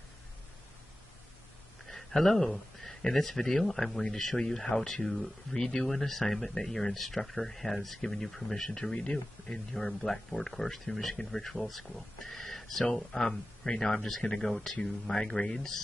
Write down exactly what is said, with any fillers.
Hello! In this video I'm going to show you how to redo an assignment that your instructor has given you permission to redo in your Blackboard course through Michigan Virtual School. So um, right now I'm just going to go to My Grades